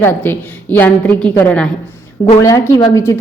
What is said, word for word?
राज्ये यांत्रिकीकरण आहे. गोळ्या किंवा विचित्र